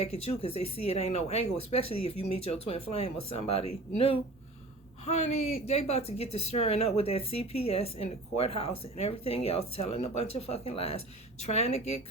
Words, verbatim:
back at you because they see it ain't no angle, especially if you meet your twin flame or somebody new. Honey, they about to get to stirring up with that C P S in the courthouse and everything else, telling a bunch of fucking lies, trying to get